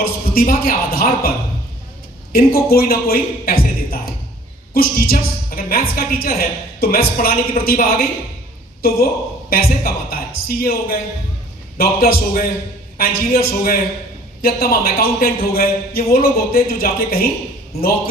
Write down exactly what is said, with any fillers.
उस प्रतिभा के आधार पर इनको कोई ना कोई पैसे देता है। कुछ टीचर्स, अगर मैथ्स का टीचर है तो मैथ्स पढ़ाने की प्रतिभा आ गई तो वो पैसे कमाता है। सीए हो गए, डॉक्टर्स हो गए, इंजीनियर्स हो गए, या तमाम अकाउंटेंट हो गए, ये वो लोग होते हैं जो जाके कहीं नौकरी